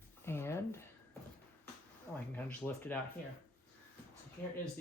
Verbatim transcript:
And oh, I can kind of just lift it out here. So here is the